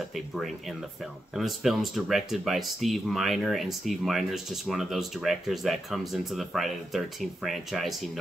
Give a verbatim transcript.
that they bring in the film. And this film's directed by Steve Miner, and Steve Miner is just one of those directors that comes into the Friday the thirteenth franchise. He knows